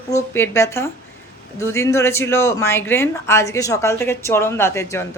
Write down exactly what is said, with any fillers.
পুরো পেট ব্যথা, দুদিন ধরে ছিল মাইগ্রেন, আজকে সকাল থেকে চরম দাঁতের যন্ত্রণা।